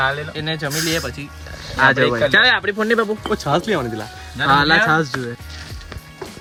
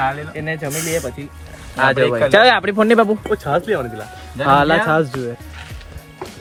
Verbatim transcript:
એને જમી લઈએ પછી આ જો ભાઈ ચાલ આપણી ફોન ને બાબુ છાસ લેવાની દિલા હા લા છાસ જોઈએ